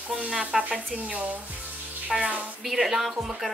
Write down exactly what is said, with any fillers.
Kung napapansin nyo, parang bira lang ako magkaroon